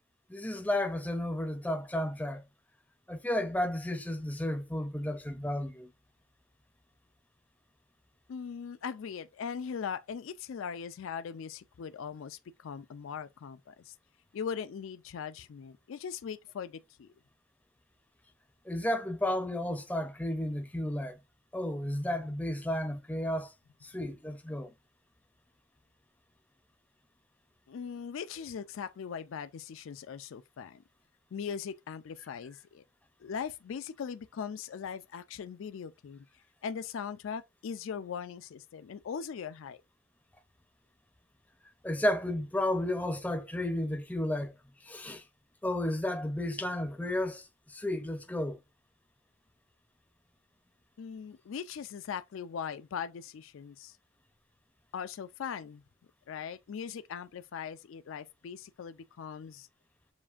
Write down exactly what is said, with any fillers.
This is life as an over-the-top soundtrack. I feel like bad decisions deserve full production value. Mm, agreed. And hila- and it's hilarious how the music would almost become a moral compass. You wouldn't need judgment. You just wait for the cue. Except we probably all start craving the cue like, oh, is that the baseline of chaos? Sweet, let's go. Mm, which is exactly why bad decisions are so fun. Music amplifies it. Life basically becomes a live action video game, and the soundtrack is your warning system and also your hype. Except we'd probably all start craving the cue like, oh, is that the baseline of chaos? Sweet, let's go. Mm, which is exactly why bad decisions are so fun, right? Music amplifies it. Life basically becomes